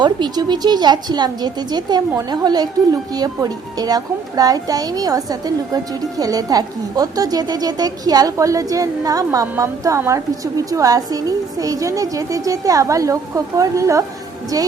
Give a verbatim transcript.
ওর পিছু পিছুই যাচ্ছিলাম, যেতে যেতে মনে হলো একটু লুকিয়ে পড়ি। এরকম প্রায় টাইমই ওর সাথে লুকোচুরি খেলে থাকি। ও তো যেতে যেতে খেয়াল করলো যে না মাম্মাম তো আমার পিছু পিছু আসেনি, সেই জন্য যেতে যেতে আবার লক্ষ্য করলো যে